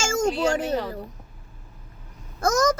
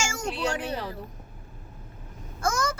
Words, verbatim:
Clear નહીં આવતું. ઓ